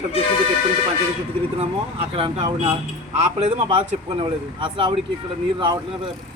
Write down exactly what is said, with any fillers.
దేశంకి ఎప్పటి నుంచి పంచాయతీ చుట్టూ తిరుగుతున్నామో అక్కడ అంటే ఆవిడ ఆపలేదు, మా బాధ చెప్పుకునేవాలేదు. అసలు ఆవిడకి ఇక్కడ నీరు రావట్లేదు,